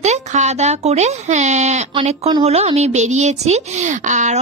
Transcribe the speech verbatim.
খাওয়া দাওয়া করে অনেকক্ষণ হলো আমি বেরিয়েছি আর